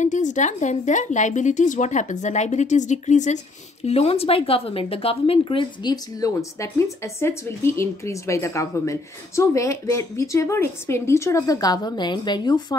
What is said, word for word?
is done, then the liabilities, what happens? The liabilities decreases. Loans by government. The government gives, gives loans. That means assets will be increased by the government. So where, where whichever expenditure of the government, where you find